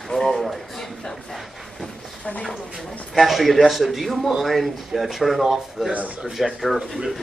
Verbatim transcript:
All right. Pastor Yadessa, do you mind uh, turning off the projector?